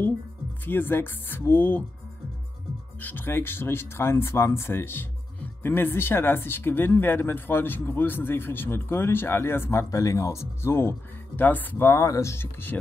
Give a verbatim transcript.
vier sechs zwei dreiundzwanzig. Bin mir sicher, dass ich gewinnen werde. Mit freundlichen Grüßen, Siegfried Schmidt-König alias Marc Bellinghaus. So, das war, das schicke ich jetzt.